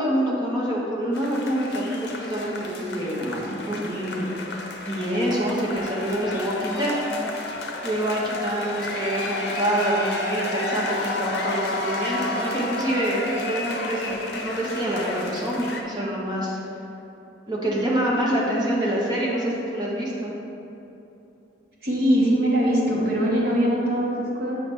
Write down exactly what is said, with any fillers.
Todo el mundo conoce, por lo menos la pública, y eso hace que se ayude a quitar. Pero hay que también comunicar a los interesantes que trabajan los movimientos, porque inclusive no decía la palabra zombie, eso es lo más, lo que le llamaba más la atención de la serie, no sé si tú lo has visto. Sí, sí me la he visto, pero oye, no había notado